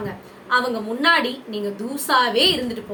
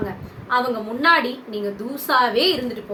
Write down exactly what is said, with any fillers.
அவங்க முன்னாடி நீங்க தூசாவே இருந்துட்டு